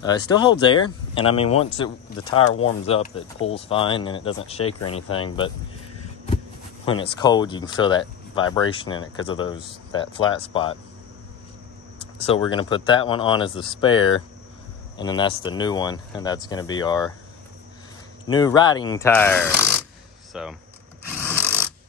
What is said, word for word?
Uh, it still holds air, and I mean, once it, the tire warms up, it pulls fine and it doesn't shake or anything, but when it's cold, you can feel that vibration in it because of those that flat spot. So we're going to put that one on as the spare, and then that's the new one, and that's going to be our new riding tire. So